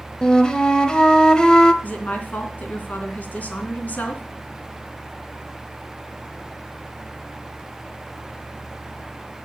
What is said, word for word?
Is it my fault that your father has dishonored himself?